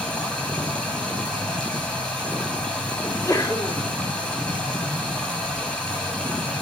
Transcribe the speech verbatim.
(no speech)